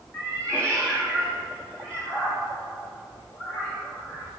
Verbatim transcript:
(no speech)